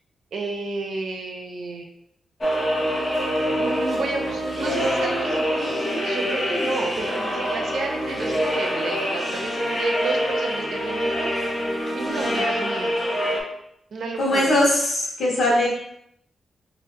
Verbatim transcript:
Eh, mm, voy a bus- no sé si sea el mismo, yo creo que no, pero en ese glaciar yo sé que Blade, las playas de dos personas de México, y no, Dios mío, una Como locura. esos que salen.